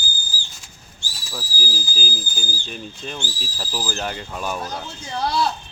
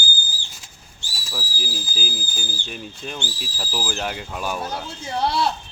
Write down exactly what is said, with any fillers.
बस ये नीचे ही नीचे नीचे नीचे उनकी छतों पे जाके खड़ा हो रहा है।